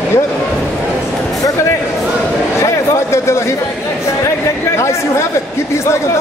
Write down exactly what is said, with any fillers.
Yep. Circle it. Fight, fight the, the, the, nice, you have it. Keep his leg on top.